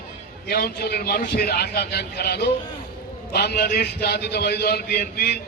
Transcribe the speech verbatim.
এই অঞ্চলের মানুষের আশা আকাঙ্ক্ষার আলো বাংলাদেশ জাতীয়তাবাদী দল বিএনপির